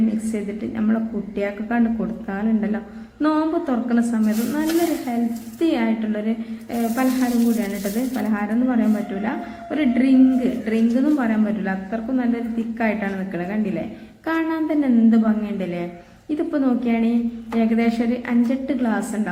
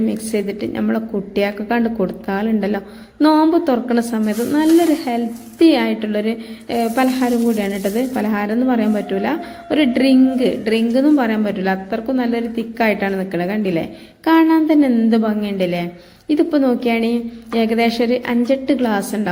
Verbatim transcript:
Mix ചെയ്തിട്ട് നമ്മളെ കുട്ടിയൊക്കെ കണ്ട് കൊടുത്താലുണ്ടല്ലോ നോമ്പ് തുറക്കുന്ന സമയത്ത് നല്ലൊരു ഹെൽത്തി ആയിട്ടുള്ളൊരു പലഹാരം കൂടിയാണ് ഇട്ടത്. പലഹാരം എന്ന് പറയാൻ പറ്റൂല, ഒരു ഡ്രിങ്ക് ഡ്രിങ്ക് എന്നും പറയാൻ പറ്റൂല, അത്രക്കും നല്ലൊരു തിക്കായിട്ടാണ് നിൽക്കുന്നത്. കണ്ടില്ലേ, കാണാൻ തന്നെ എന്ത് ഭംഗിയുണ്ടല്ലേ. ഇതിപ്പോൾ നോക്കിയാണെങ്കിൽ ഏകദേശം ഒരു അഞ്ചെട്ട് ഗ്ലാസ് ഉണ്ടാവും.